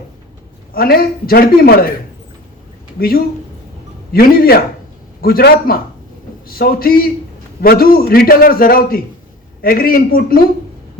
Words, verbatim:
અને ઝડપી મળે. બીજું, યુનિવિયા ગુજરાતમાં સૌથી વધુ રિટેલર્સ ધરાવતી એગ્રી ઇનપુટનું